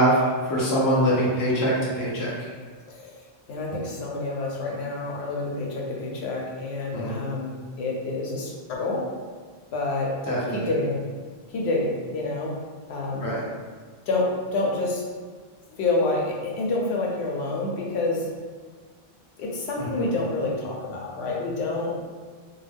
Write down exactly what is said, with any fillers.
for someone living paycheck to paycheck? And I think so many of us right now are living paycheck to paycheck, and mm-hmm. um, it is a struggle, but Definitely. keep digging, keep digging, you know? Um, right. Don't, don't just feel like, and don't feel like you're alone, because it's something mm-hmm. we don't really talk about, right? We don't,